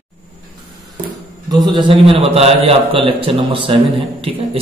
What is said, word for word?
दोस्तों जैसा कि मैंने बताया ये आपका लेक्चर नंबर सेवन है, ठीक है।